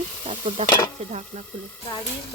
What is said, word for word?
তারপর দেখা যাচ্ছে ঢাকনা খুলে গাড়ির